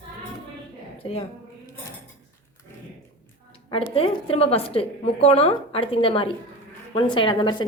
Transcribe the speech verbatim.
சரியா? அடுத்து திரும்ப ஃபஸ்ட்டு முக்கோணம், அடுத்து இந்த மாதிரி ஒன் சைடு அந்த மாதிரி செஞ்சு